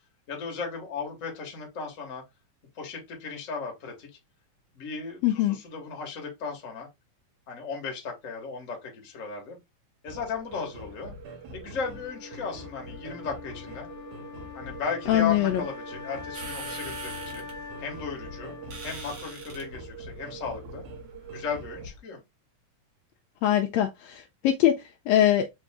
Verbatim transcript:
Ya da özellikle bu Avrupa'ya taşındıktan sonra bu poşetli pirinçler var pratik. Bir Hı tuzlu hı. suda bunu haşladıktan sonra hani on beş dakika ya da on dakika gibi sürelerde. E zaten bu da hazır oluyor. E güzel bir öğün çıkıyor aslında hani yirmi dakika içinde. Hani belki de yarına Anlıyorum. kalabilecek, ertesi gün ofise götürebilecek. Hem doyurucu, hem makro dengesi yüksek, hem sağlıklı. Güzel bir öğün çıkıyor. Harika. Peki, eee,